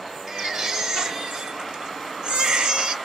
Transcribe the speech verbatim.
(no speech)